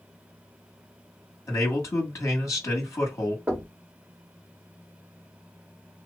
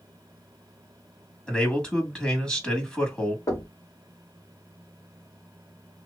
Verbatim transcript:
and able to obtain a steady foothold